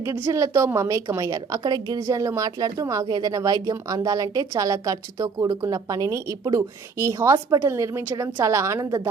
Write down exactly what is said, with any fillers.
గిరిజనులతో మమేకమయ్యారు. అక్కడ గిరిజనులు మాట్లాడుతూ మాకు ఏదైనా వైద్యం అందాలంటే చాలా ఖర్చుతో కూడుకున్న పనిని ఇప్పుడు ఈ హాస్పిటల్ నిర్మించడం చాలా ఆనంద